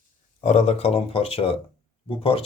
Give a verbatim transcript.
Arada kalan parça bu parça.